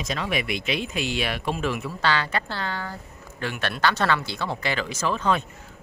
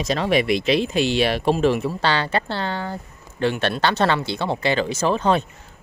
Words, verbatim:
Sẽ nói về vị trí thì cung đường chúng ta cách đường tỉnh tám sáu năm chỉ có một cây rưỡi số thôi.